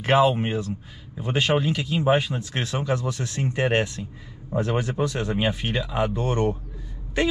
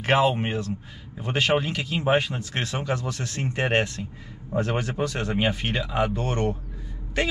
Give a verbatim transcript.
legal mesmo. Eu vou deixar o link aqui embaixo na descrição caso vocês se interessem. Mas eu vou dizer pra vocês, a minha filha adorou.